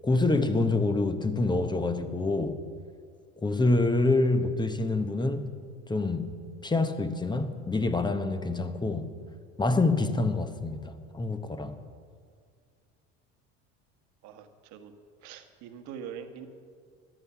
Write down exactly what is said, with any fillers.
고수를 기본적으로 듬뿍 넣어줘가지고 고수를 못 드시는 분은 좀 피할 수도 있지만 미리 말하면 괜찮고 맛은 비슷한 것 같습니다. 한국 거랑. 아, 저도 인도 여행,